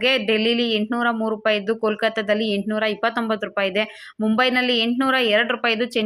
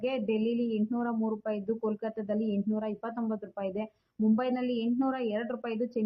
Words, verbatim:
ಡೆಲ್ಲಿಲಿ ಎಂಟುನೂರ ಮೂರು ರೂಪಾಯಿ ಇದ್ದು, ಕೋಲ್ಕತ್ತಾದಲ್ಲಿ ಎಂಟುನೂರ ಇಪ್ಪತ್ತೊಂಬತ್ತು ರೂಪಾಯಿ ಇದೆ, ಮುಂಬೈನಲ್ಲಿ ಎಂಟುನೂರ ಎರಡು ರೂಪಾಯಿ ಇದ್ದು,